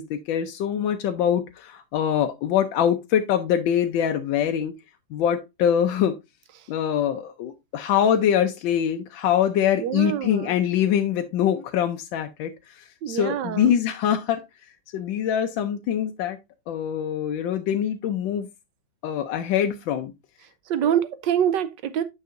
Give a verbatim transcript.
they care so much about uh, what outfit of the day they are wearing, what uh, uh, how they are slaying, how they are eating Yeah. and leaving with no crumbs at it. So Yeah. these are so these are some things that uh, you know they need to move uh, ahead from. So don't you think that it is